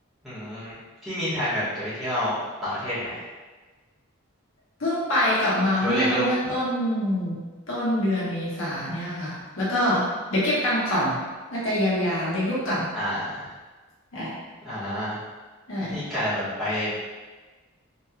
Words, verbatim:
อืมพี่มีแผนแบบจะไปเที่ยวต่างประเทศไหมเพิ่งไปกลับมาเมื่อหรือว่าอยากเที่ยวเมื่อต้นต้นเดือนเมษาเนี่ยค่ะแล้วก็เดี๋ยวเก็บตังค์ก่อนน่าจะยาวๆเลี้ยงลูกก่อนอ่าได้อ่าได้พี่กะแบบไป